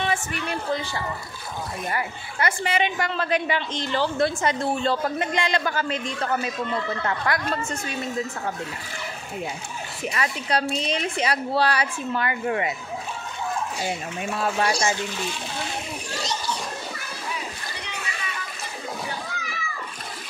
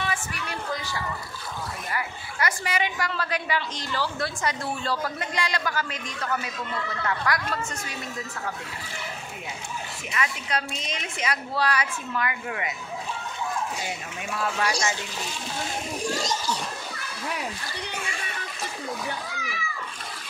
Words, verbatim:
Swimming pool siya. Oh, ayan. Tapos meron pang magandang ilog doon sa dulo. Pag naglalaba kami, dito kami pumupunta. Pag magsuswimming doon sa kabila. Ayan. Si Ate Camille, si Agua, at si Margaret. Ayan, oh, may mga bata din dito. Ayan.